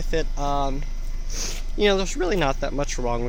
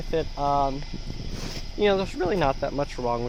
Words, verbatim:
with it. Um, you know, there's really not that much wrong with